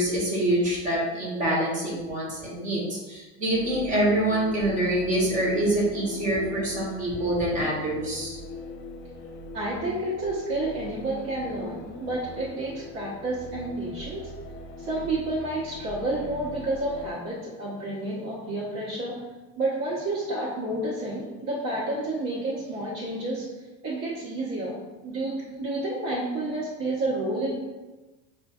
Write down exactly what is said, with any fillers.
is a huge step in balancing wants and needs. Do you think everyone can learn this, or is it easier for some people than others? I think it's a skill anyone can learn, but it takes practice and patience. Some people might struggle more because of habits, upbringing, or peer pressure, but once you start noticing the patterns and making small changes, it gets easier. Do you, do you think mindfulness plays a role in